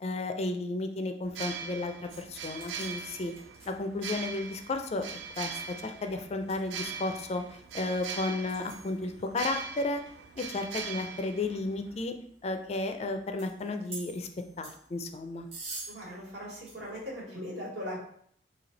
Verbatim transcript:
ehm, e i limiti nei confronti dell'altra persona. Quindi sì, la conclusione del discorso è questa: cerca di affrontare il discorso, ehm, con appunto il tuo carattere e cerca di mettere dei limiti, ehm, che, ehm, permettano di rispettarti insomma. Guarda, lo farò sicuramente perché mi hai dato la